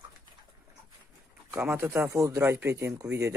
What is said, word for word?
Кама-то та фол драйв претен ку видео